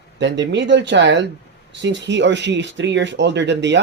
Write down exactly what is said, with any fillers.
Then the middle child, since he or she is three years older than the